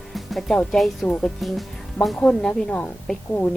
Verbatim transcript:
กระเจ้าใจสู้ก็จริงบางคนนะพี่น้องไปกู้